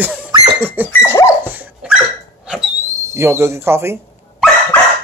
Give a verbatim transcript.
You want to go get coffee?